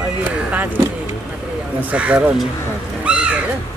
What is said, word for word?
अलि पाँच बजे मात्रै आउँछ यहाँ सत्र नि